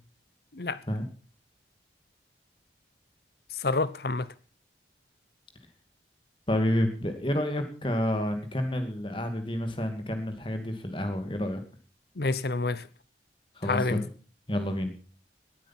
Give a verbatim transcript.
لا. فاهم. سربت عامة. طيب ايه رأيك آه، نكمل القعدة دي، مثلا نكمل الحاجات دي في القهوة، ايه رأيك؟ ماشي، انا موافق. تعالى خلاص يلا. ننزل. يلا بينا.